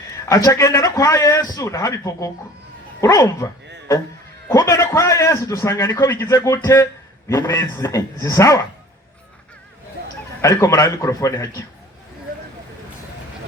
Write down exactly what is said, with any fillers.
acagenda no kwa Yesu nahabivuga uko urumva kumbe no kwa Yesu dusanga niko bigize gute bimeze zisawa ariko murabe mikrofone hajya